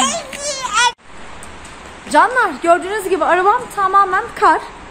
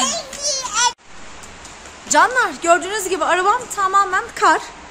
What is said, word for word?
Canlar, gördüğünüz gibi arabam tamamen kar.